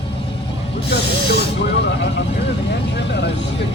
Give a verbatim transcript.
We've got these killers going on. I'm hearing the engine and I see a